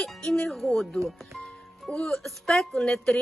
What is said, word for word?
і негоду. У спеку не треба.